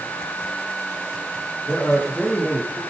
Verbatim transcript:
There are very many people